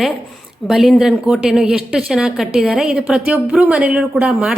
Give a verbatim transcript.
ಬಲೀಂದ್ರನ್ ಕೋಟೆಯನ್ನು ಎಷ್ಟು ಚೆನ್ನಾಗಿ ಕಟ್ಟಿದ್ದಾರೆ. ಇದು ಪ್ರತಿಯೊಬ್ಬರು ಮನೆಯಲ್ಲೂ ಕೂಡ ಮಾಡ್ತಾರೆ.